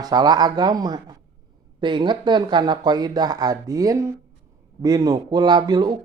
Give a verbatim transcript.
masalah agama. Teu ingeteun kana qaidah adin binukul labil